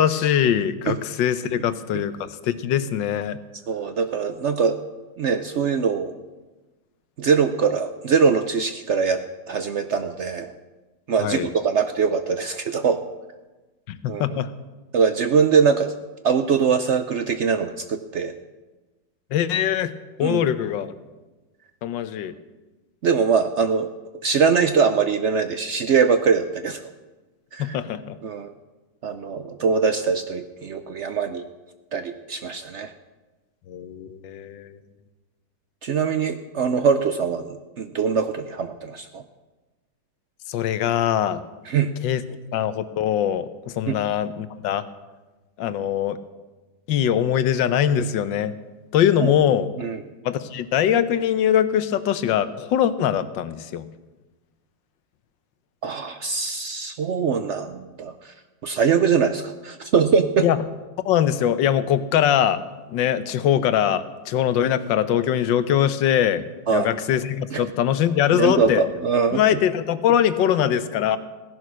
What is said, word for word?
新しい学生生活というか素敵ですね。そう、だからなんかね、そういうのをゼロから、ゼロの知識からや始めたので、まあ事故とはい。かなくてよかったですけど、うん。だから自分でなんかアウトドアサークル的なのを作って、ええ行動うん。力が凄まじい。でもまあ、あの、知らない人はあんまりいらないですし、知り合いばっかりだったけど、うん。あの、友達たちとよく山に行ったりしましたね。えちなみに、あの、ハルトさんはんどんなことにハマってましたか？それが、うん。ケイスケさんほど、そんな、なんだ、あの、いい思い出じゃないんですよね。というのうん。も、私、大学に入学した年がコロナだったんですよ。ああ、そうなんだ。もう最悪じゃないですか。いや、そうなんですよ。いや、もうこっから、ね、地方から、地方のど田舎から東京に上京して、いや、学は生生活ちょっと楽しんでやい。るぞって、やるぞと。うん。考えてたところにコロナですから、